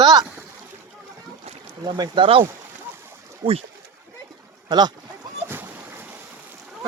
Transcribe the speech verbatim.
Da! Wala may isda raw. Uy! Hala!